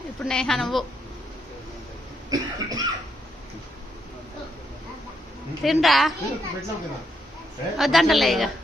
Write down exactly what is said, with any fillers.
ఇప్పుడు నేహా నువ్వు తినరా వద్దంటలే ఇక